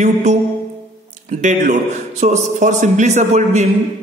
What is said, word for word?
due to dead load. So for simply supported beam,